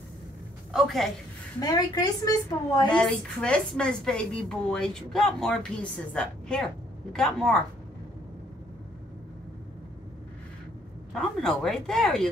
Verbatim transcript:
Okay. Merry Christmas, boys. Merry Christmas, baby boys. You got more pieces up. Here, you got more. Domino right there. You